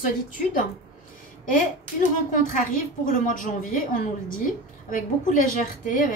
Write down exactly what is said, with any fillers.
solitude. Et une rencontre arrive pour le mois de janvier, on nous le dit, avec beaucoup de légèreté, avec